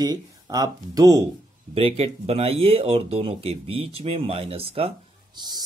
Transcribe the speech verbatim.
आप दो ब्रैकेट बनाइए और दोनों के बीच में माइनस का